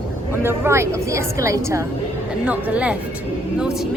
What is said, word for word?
on the right of the escalator and not the left. Naughty me.